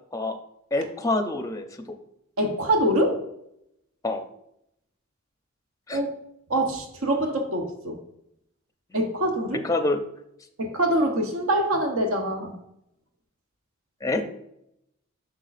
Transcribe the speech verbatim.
어, 에콰도르의 수도. 에콰도르? 어. 어? 아, 씨, 들어본 적도 없어. 에콰도르? 에콰도르. 에콰도르 그 신발 파는 데잖아. 에?